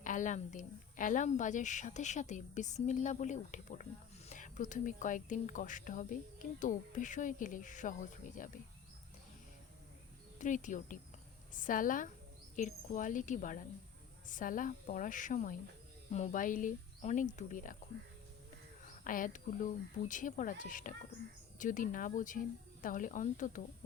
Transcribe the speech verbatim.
Alarm দিন। Alarm বাজার সাথে সাথে বিসমিল্লাহ বলে উঠে পড়ুন। প্রথমে কয়েকদিন কষ্ট হবে, কিন্তু অভ্যেস হয়ে গেলে সহজ হয়ে যাবে। তৃতীয় টিপ, সালাহ এর কোয়ালিটি বাড়ান। সালাহ পড়ার সময় মোবাইলে অনেক দূরে রাখুন। আয়াতগুলো বুঝে পড়ার চেষ্টা করুন। যদি না বোঝেন তাহলে অন্তত